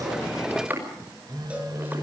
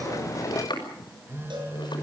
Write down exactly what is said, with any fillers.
(no speech)